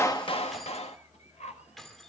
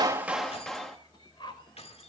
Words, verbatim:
(no speech)